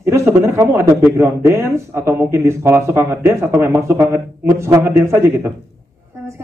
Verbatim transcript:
itu sebenarnya kamu ada background dance atau mungkin di sekolah suka ngedance atau memang suka nge suka ngedance aja gitu?